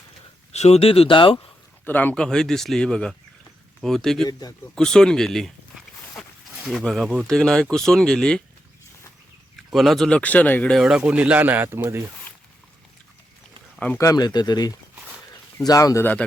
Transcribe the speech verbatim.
शोधी तू धाव तर आमका हय दिसली. ही बघा बहुतेक कुसोन गेली. ही बघा बहुतेक नाही कुसोन गेली. कोणाचं लक्ष नाही इकडे. एवढा कोणी ला नाही आतमध्ये. आमका मिळतं तरी जाऊन देत आता.